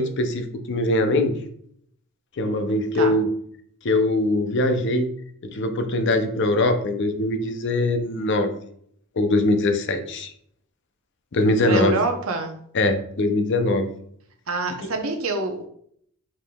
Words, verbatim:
específico que me vem à mente, que é uma vez que Tá. eu, que eu viajei, eu tive a oportunidade de ir para a Europa em dois mil e dezenove ou dois mil e dezessete. Pra dois mil e dezenove. Europa? É, dois mil e dezenove. Ah, sabia que eu